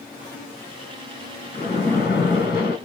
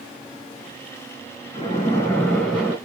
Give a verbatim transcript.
(no speech)